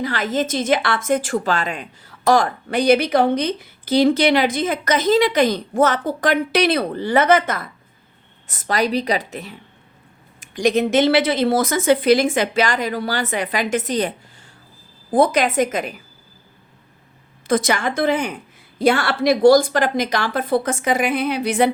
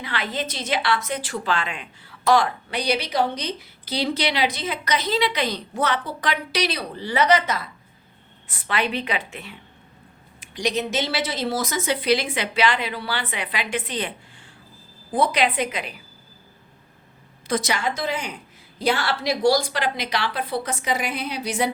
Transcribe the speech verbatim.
हाँ, ये चीज़ें आपसे छुपा रहे हैं। और मैं ये भी कहूँगी कि इनकी एनर्जी है कहीं ना कहीं वो आपको कंटिन्यू लगातार स्पाई भी करते हैं, लेकिन दिल में जो इमोशंस है, फीलिंग्स है, प्यार है, रोमांस है, फैंटेसी है, वो कैसे करें? तो चाह तो रहे हैं, यहाँ अपने गोल्स पर, अपने काम पर फोकस कर रहे हैं, विज़न